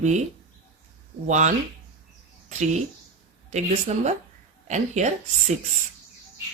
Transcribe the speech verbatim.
B one three, take this number, and here six.